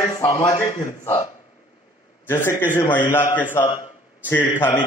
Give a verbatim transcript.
सामाजिक हिंसा, जैसे किसी महिला के साथ छेड़खानी